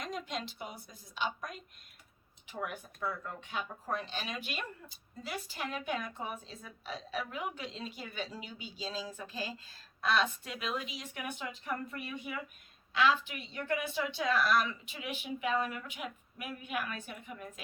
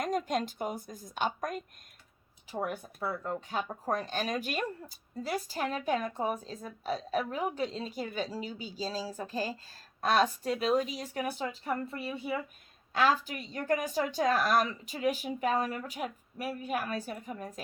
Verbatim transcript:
Nine of Pentacles, this is upright. Taurus, Virgo, Capricorn energy. This Ten of Pentacles is a, a, a real good indicator that new beginnings, okay? Uh, stability is going to start to come for you here. After, you're going to start to, um, tradition, family member type, maybe family is going to come in and say,